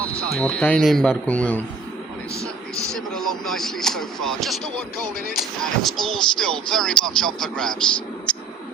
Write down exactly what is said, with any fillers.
और कहीं नहीं embark करूँगा मैं Well, it's certainly simmered along nicely so far. Just the one goal in it, and it's all still very much up for grabs.